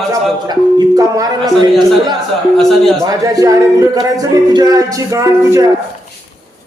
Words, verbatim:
इतका मारायला माझ्याशी अरे पुढे करायचं नाही तुझ्या आईची गाण तुझ्या